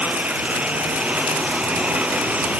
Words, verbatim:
(no speech)